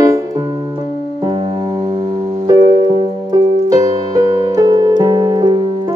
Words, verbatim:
(no speech)